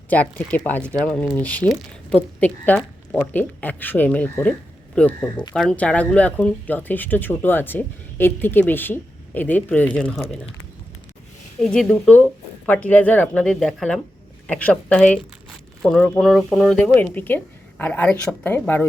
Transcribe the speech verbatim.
চার থেকে পাঁচ গ্রাম আমি মিশিয়ে প্রত্যেকটা পটে একশো এমএল করে প্রয়োগ করব, কারণ চারাগুলো এখন যথেষ্ট ছোট আছে, এর থেকে বেশি এদের প্রয়োজন হবে না। এই যে দুটো ফার্টিলাইজার আপনাদের দেখালাম, এক সপ্তাহে পনেরো পনেরো পনেরো দেবো এনপিকে, আর আরেক সপ্তাহে বারো